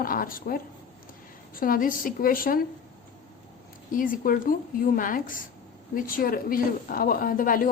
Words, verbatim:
r square. So now this equation is equal to u max, which your which uh, the value